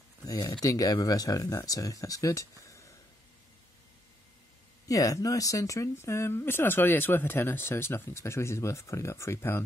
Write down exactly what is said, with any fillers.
Yeah, it didn't get a reverse hurdle in that, so that's good. Yeah, nice centering. Um, it's a nice car. Yeah, it's worth a tenner, so it's nothing special. This is worth probably about three pounds.